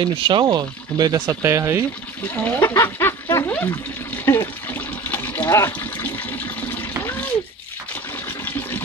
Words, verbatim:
Aí no chão, ó, no meio dessa terra aí.